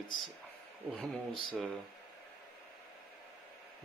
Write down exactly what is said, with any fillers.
It's almost uh,